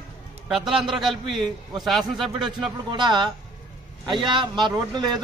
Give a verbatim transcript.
పెద్దలందరూ కలిపి ఓ శాసనసభ్యుడు వచ్చినప్పుడు కూడా అయ్యా మా రోడ్లు లేదు